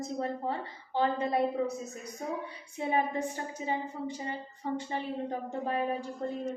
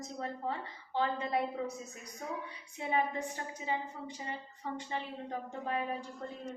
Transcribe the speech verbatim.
responsible for all the life processes. So cell are the structure and functional functional unit of the biological unit